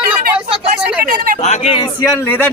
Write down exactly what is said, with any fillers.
আগে Asian leather